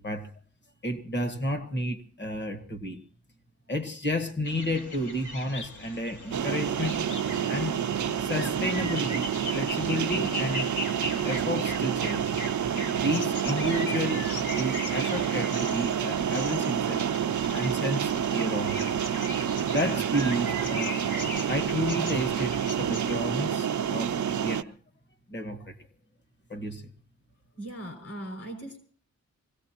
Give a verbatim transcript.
but it does not need uh, to be. It's just needed to the honest and uh, encouragement and sustainability, flexibility, and efforts to change. These individual is affected to the uh, every season and sense year on year. That's belief uh, I truly tasted for the promise of yet democratic. What do you say? Yeah, uh, I just